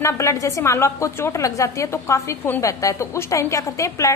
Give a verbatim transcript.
ना ब्लड, जैसे मान लो आपको चोट लग जाती है तो काफी खून बहता है, तो उस टाइम क्या करते हैं,